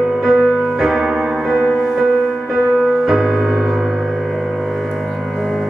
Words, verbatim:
(no speech)